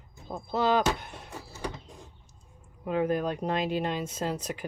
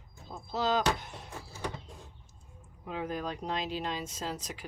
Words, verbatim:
Plop, plop. What are they, like ninety-nine cents a